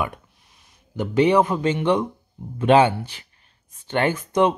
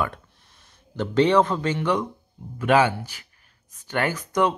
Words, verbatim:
The Bay of Bengal branch strikes the